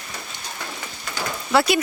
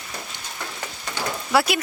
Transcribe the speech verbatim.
Makin